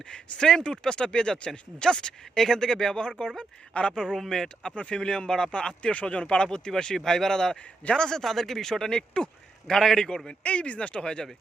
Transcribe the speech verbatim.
Same টুথপেস্টটা পেয়ে যাচ্ছেন। Just এখান থেকে ব্যবহার করবেন আর আপনার রুমমেট, আপনার ফ্যামিলি মেম্বার, আপনার আত্মীয় স্বজন, পাড়া প্রতিবেশী, ভাই বারাদার যারা আছে তাদেরকে বিষয়টা নিয়ে একটু ঘাটাঘাটি করবেন, এই বিজনেসটা হয়ে যাবে।